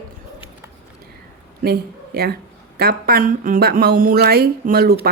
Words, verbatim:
Nih ya, kapan Mbak mau mulai melupakan